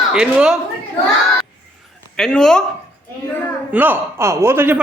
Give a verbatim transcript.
NO NO no ఓతో చెప్పండి.